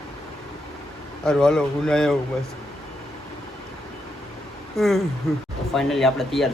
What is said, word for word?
હારું હાલો હું ના આવું બસ. તો ફાઇનલી આપણે તૈયાર